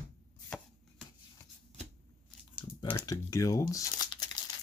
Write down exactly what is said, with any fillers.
Back to guilds.